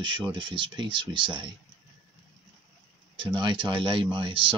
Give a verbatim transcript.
assured of his peace, we say. Tonight I lay my soul